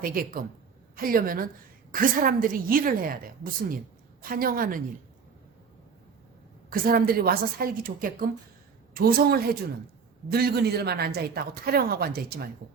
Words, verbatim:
되게끔 하려면은 그 사람들이 일을 해야 돼요. 무슨 일? 환영하는 일. 그 사람들이 와서 살기 좋게끔 조성을 해주는, 늙은이들만 앉아있다고 타령하고 앉아있지 말고